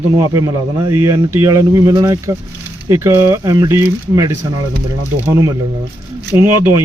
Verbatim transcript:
ਤੁਹਾਨੂੰ ਆਪੇ ਮਿਲਾ ਦੇਣਾ। ਈ ਐਨ ਟੀ ਵਾਲਿਆਂ ਨੂੰ ਵੀ ਮਿਲਣਾ, ਇੱਕ ਇੱਕ ਐਮ ਡੀ ਮੈਡੀਸਨ ਵਾਲੇ ਨੂੰ ਮਿਲਣਾ, ਦੋਹਾਂ ਨੂੰ ਮਿਲਣਾ। ਉਹਨੂੰ ਆ ਦਵਾਈ